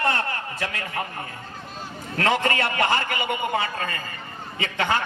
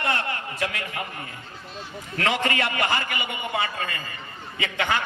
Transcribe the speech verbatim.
जमीन हम लिए, नौकरी आप बाहर के लोगों को बांट रहे हैं, ये कहां